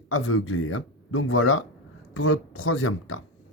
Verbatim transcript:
aveuglé. Hein. Donc voilà pour le troisième tas.